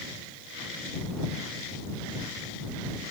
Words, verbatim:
(no speech)